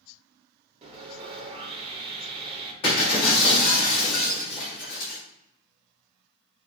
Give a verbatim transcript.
(no speech)